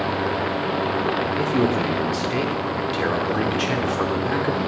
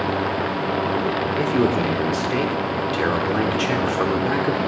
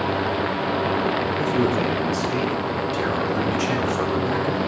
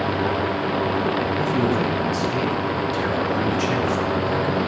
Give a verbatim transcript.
If you have made a mistake, tear a blank check for Rebecca